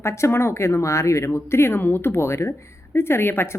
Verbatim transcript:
പച്ചമണമൊക്കെ ഒന്ന് മാറി വരും, ഒത്തിരി അങ്ങ് മൂത്ത് പോകരുത്, ഒരു ചെറിയ പച്ച